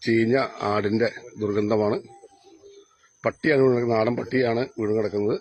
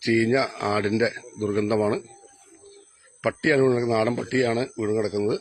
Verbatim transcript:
ചീഞ്ഞ ആടിൻ്റെ ദുർഗന്ധമാണ്. പട്ടിയാണ് വീണ് കിടക്കുന്നത്, നാടൻ പട്ടിയാണ് വീണ് കിടക്കുന്നത്.